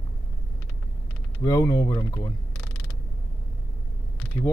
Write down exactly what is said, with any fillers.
We all know where I'm going.